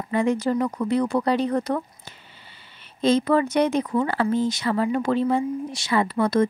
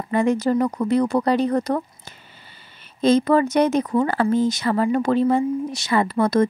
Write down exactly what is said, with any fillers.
আপনাদের জন্য খুবই উপকারী হতো। এই পর্যায়ে দেখুন আমি সামান্য পরিমাণ স্বাদ মতো